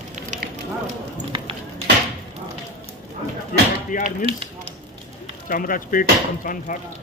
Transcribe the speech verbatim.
T R Mills, Chamarajpet, Shamshan Ghat.